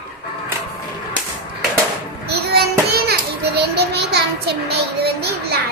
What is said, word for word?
இது வந்து இது ரெண்டுமே காமிச்சோம்னா இது வந்து இதுல